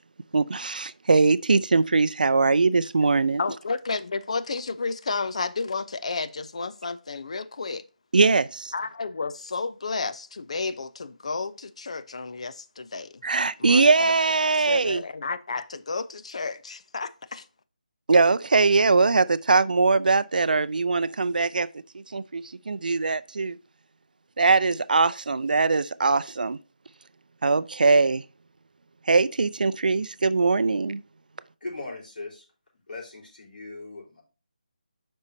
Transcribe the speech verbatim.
Hey, teaching priest, how are you this morning? Oh, wait a minute. Before Teacher Priest comes, I do want to add just one something real quick. Yes. I was so blessed to be able to go to church on yesterday. Yay! And I got to go to church. Okay, yeah, we'll have to talk more about that, or if you want to come back after teaching priest, you can do that too. That is awesome. That is awesome. Okay. Hey, teaching priest, good morning. Good morning, sis. Blessings to you,